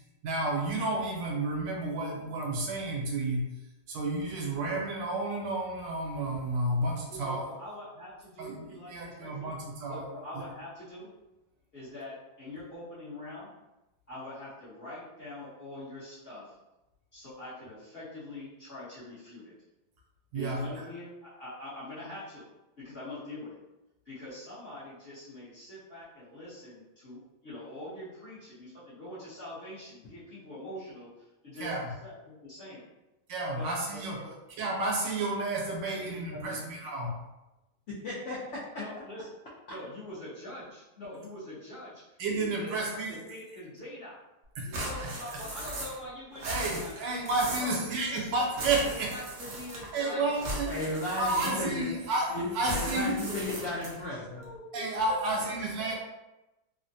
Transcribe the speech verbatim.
Now you don't even remember what, what I'm saying to you, so you just rambling on and on and on and on and on, a bunch of What talk. I would have to Uh, do, like I yeah, yeah, a told you, bunch of what talk. I would Yeah. have to do is that in your opening round, I would have to write down all your stuff so I could effectively try to refute it. It's Yeah. gonna be, I, I, I'm gonna have to, because I'm gonna deal with it. Because somebody just may sit back and listen to, you know, all your preaching. You start to go into salvation, get people emotional to just Calvin, accept what you're saying. Calvin, But I see your Calvin, I see your last debate it didn't impress me at all. no, listen, no, you was a judge. No, you was a judge. It didn't impress me. In Zadok. You know, I don't know why you went. Hey, hey, watch this. Watch this. Hey, watch this. I see. I, I see. Hey, I, I see this man.